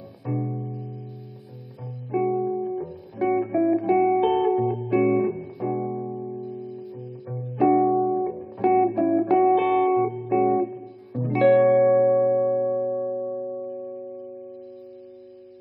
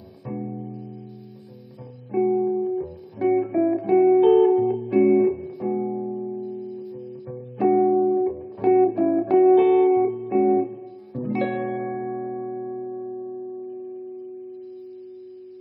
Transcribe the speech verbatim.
(no speech)